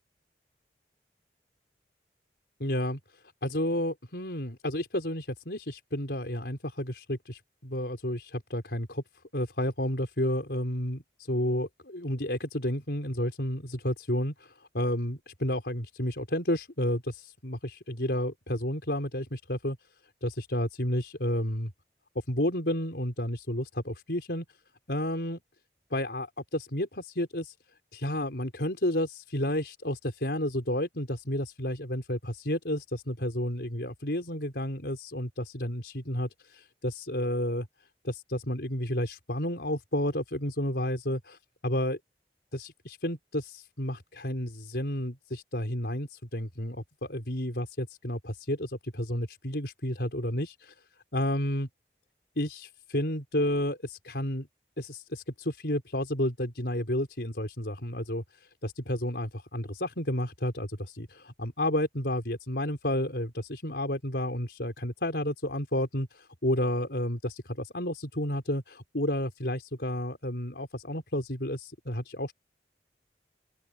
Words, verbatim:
Ja, also, hm, also ich persönlich jetzt nicht. Ich bin da eher einfacher gestrickt. Ich be also, ich habe da keinen Kopf äh, Freiraum dafür, ähm, so um die Ecke zu denken in solchen Situationen. Ähm, ich bin da auch eigentlich ziemlich authentisch. Äh, das mache ich jeder Person klar, mit der ich mich treffe, dass ich da ziemlich, ähm, aufm Boden bin und da nicht so Lust habe auf Spielchen. Ähm, bei a ob das mir passiert ist, klar, man könnte das vielleicht aus der Ferne so deuten, dass mir das vielleicht eventuell passiert ist, dass 'ne Person irgendwie auf Lesen gegangen ist und dass sie dann entschieden hat, dass, äh dass dass man irgendwie vielleicht Spannung aufbaut auf irgend so 'ne Weise. Aber das ich ich finde, das macht keinen Sinn, sich da hineinzudenken, ob wa wie was jetzt genau passiert ist, ob die Person jetzt Spiele gespielt hat oder nicht. Ähm, ich finde, es kann es ist es gibt zu viel plausible de deniability in solchen Sachen. Also, dass die Person einfach andere Sachen gemacht hat, also, dass sie am Arbeiten war, wie jetzt in meinem Fall, äh, dass ich am Arbeiten war und, äh, keine Zeit hatte zu antworten oder, ähm, dass die grad was anderes zu tun hatte oder vielleicht sogar, ähm, auch was auch noch plausibel ist, äh, hatte ich auch